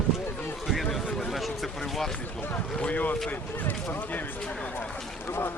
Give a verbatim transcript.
Ну, хрен я тебе, що це приватний дом. Бо його цей Станкевич будував.